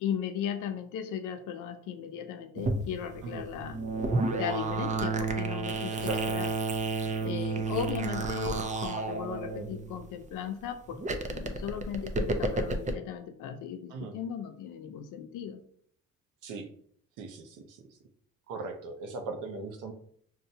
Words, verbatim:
Inmediatamente soy de las personas que inmediatamente quiero arreglar la la diferencia, porque no me gusta esperar. Eh, obviamente, como te vuelvo a repetir, con templanza, porque si solamente quieres hablarlo inmediatamente para seguir Ujú. discutiendo, no tiene ningún sentido. Sí, sí, sí, sí, sí, sí. Correcto, esa parte me gusta.